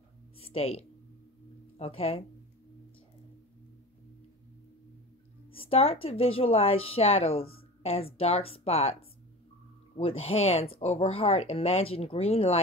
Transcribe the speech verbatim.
state. Okay? Start to visualize shadows as dark spots with hands over heart. Imagine green light